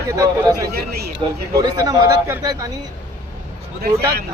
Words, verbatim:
police त्यांना मदत करतायत आणि